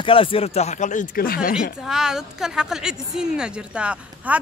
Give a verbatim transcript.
كلا سيرتها حق العيد كلها. حق العيد ها كان حق العيد سنة جرتها.